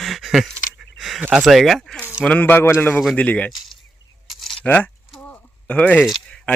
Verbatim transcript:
असं आहे का? म्हणून बागवाल्याला बघून दिली काय? हा होय.